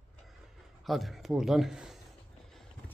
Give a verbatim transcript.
Hadi buradan